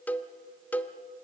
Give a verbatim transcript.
(no speech)